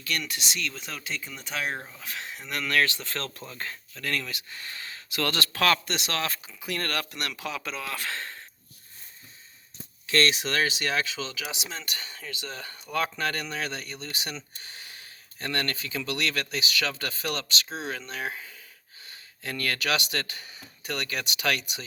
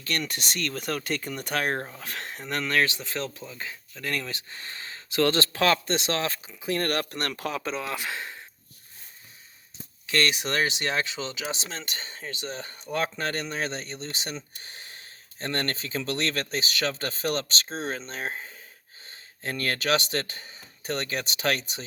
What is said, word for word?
begin to see without taking the tire off. And then there's the fill plug. But anyways, so I'll just pop this off, clean it up, and then pop it off. Okay, so there's the actual adjustment. There's a lock nut in there that you loosen. And then if you can believe it, they shoved a Phillips screw in there. And you adjust it till it gets tight. So